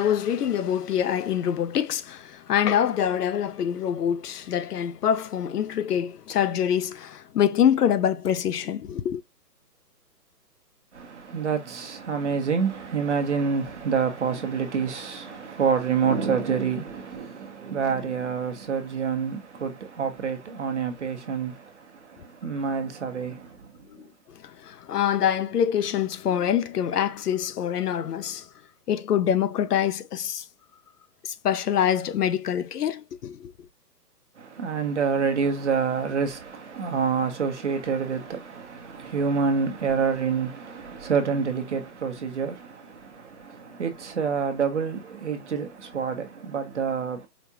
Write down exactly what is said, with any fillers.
I was reading about A I in robotics and how they are developing robots that can perform intricate surgeries with incredible precision. That's amazing. Imagine the possibilities for remote surgery where a surgeon could operate on a patient miles away. Uh, the implications for healthcare access are enormous. It could democratize s- specialized medical care. And uh, reduce the risk uh, associated with human error in certain delicate procedure. It's a double-edged sword, but the